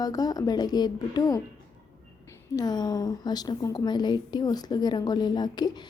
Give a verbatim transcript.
ಆವಾಗ ಬೆಳಗ್ಗೆ ಎದ್ಬಿಟ್ಟು ಅರಿಶಿನ ಕುಂಕುಮ ಎಲ್ಲ ಇಟ್ಟು ಹೊಸ್ಲಿಗೆ ರಂಗೋಲಿ ಎಲ್ಲ ಹಾಕಿ